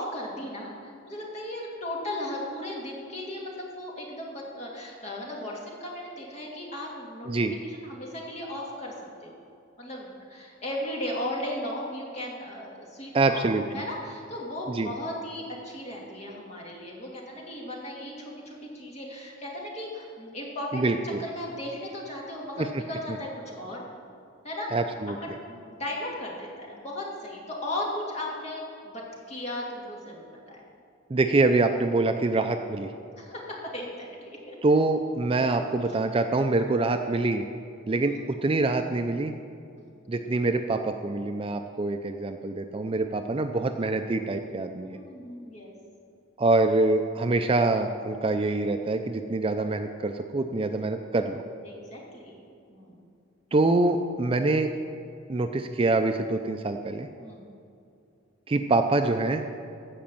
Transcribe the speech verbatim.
कर दी ना, मुझे लगता है ये टोटल हर पूरे दिन के लिए मतलब वो एकदम बस अ, अ, मतलब व्हाट्सएप का मैंने देखा है कि आप जी। नोटिफिकेशन हमेशा के लिए ऑफ कर सकते हो, मतलब every day all day long you can switch it of, है एब्सोल्युटली। ना? तो वो जी। बहुत ही अच्छी रहती है हमारे लिए। वो कहता है ना कि वरना यही छोटी छोटी चीजें, कहते हैं ना कि इम्पोर्टेंट के बिल्कुल। चक्कर में आप देखने तो जाते हो मगर निकल जाता है कुछ और, है ना? आपका एब्सोल्युटली। डाइवर्ट कर देता है। बहुत सही। तो और कुछ आपने बत किया तो वो ज़रूर बताएँ। देखिए, अभी आपने बोला कि राहत मिली, एग्ज़ैक्टली। तो मैं आपको बताना चाहता हूँ मेरे को राहत मिली, लेकिन हुँ, उतनी राहत नहीं मिली हुँ, जितनी मेरे पापा को मिली। मैं आपको एक एग्ज़ाम्पल देता हूँ। मेरे पापा ना बहुत मेहनती टाइप के आदमी हैं, हुँ, हुँ, यस। और हमेशा उनका यही रहता है कि जितनी ज़्यादा मेहनत कर सको उतनी ज़्यादा मेहनत कर लो। एग्ज़ैक्टली। हुँ, तो मैंने नोटिस किया अभी से दो तीन साल पहले हुँ, कि पापा जो हैं